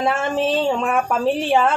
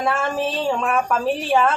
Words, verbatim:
namin, yung mga pamilya,